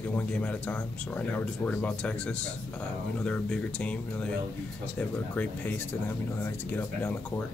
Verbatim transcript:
One game at a time. So right now we're just worried about Texas. Uh, we know they're a bigger team. You know, they, they have a great pace to them. You know, they like to get up and down the court.